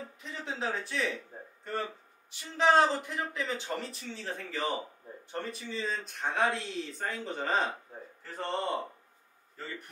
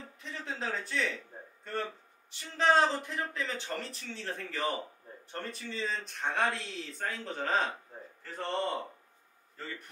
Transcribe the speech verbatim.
퇴적된다 그랬지? 네. 그러면 신단하고 퇴적되면 점이칭리가 생겨. 네. 점이칭리는 자갈이 쌓인 거잖아. 네. 그래서 여기